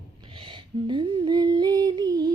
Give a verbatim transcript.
ನನ್ನಲ್ಲೇ ನೀ